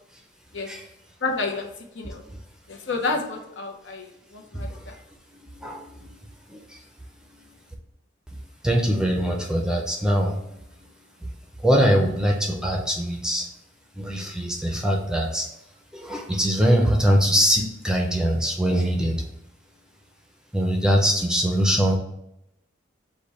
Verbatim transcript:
Yes, the fact that you are seeking help. Yeah, so that's what I, I want to add to that. Thank you very much for that. Now, what I would like to add to it briefly is the fact that it is very important to seek guidance when needed in regards to solution